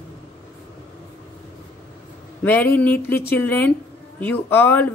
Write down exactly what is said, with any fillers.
Very neatly, children. You all